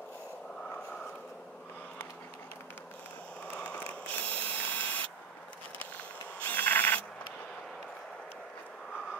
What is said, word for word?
(no speech)